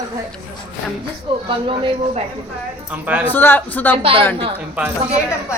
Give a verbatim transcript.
जिसको बंगलों में वो बैठे सुधा सुधा एम्पायर